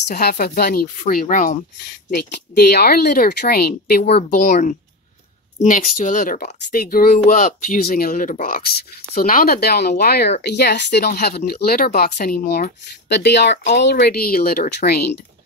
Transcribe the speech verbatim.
to have a bunny free roam. They, they are litter trained. They were born next to a litter box. They grew up using a litter box. So now that they're on a wire, yes, they don't have a litter box anymore, but they are already litter trained.